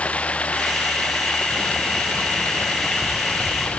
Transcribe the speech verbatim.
(no speech)